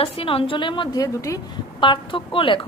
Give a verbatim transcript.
উদাসীন অঞ্চলের মধ্যে দুটি পার্থক্য লেখো।